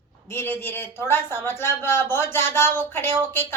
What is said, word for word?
धीरे धीरे थोड़ा सा, मतलब बहुत ज्यादा वो खड़े होके